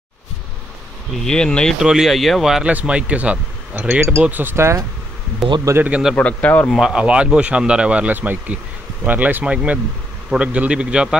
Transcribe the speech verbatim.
ये नई ट्रॉली आई है वायरलेस माइक के साथ, रेट बहुत सस्ता है, बहुत बजट के अंदर प्रोडक्ट है और आवाज़ बहुत शानदार है वायरलेस माइक की। वायरलेस माइक में प्रोडक्ट जल्दी बिक जाता है।